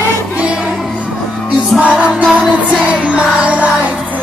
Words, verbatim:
Is what I'm gonna take my life.